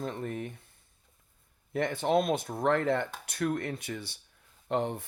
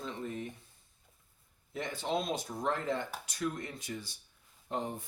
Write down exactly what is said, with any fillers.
Yeah, it's almost right at two inches of